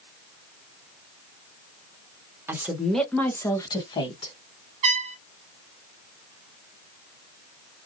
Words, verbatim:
I submit myself to fate.